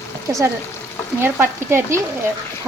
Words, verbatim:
Just a near part it